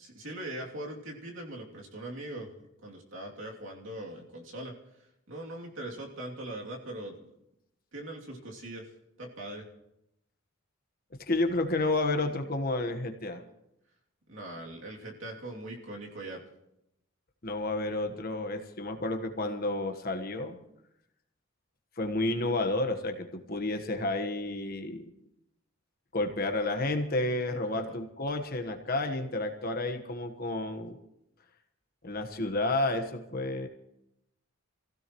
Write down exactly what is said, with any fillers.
Sí, sí lo llegué a jugar un tiempito y me lo prestó un amigo cuando estaba todavía jugando en consola. No, no me interesó tanto, la verdad, pero tiene sus cosillas. Está padre. Es que yo creo que no va a haber otro como el G T A. No, el, el G T A es como muy icónico ya. No va a haber otro. Es, yo me acuerdo que cuando salió fue muy innovador, o sea, que tú pudieses ahí golpear a la gente, robarte un coche en la calle, interactuar ahí como con en la ciudad, eso fue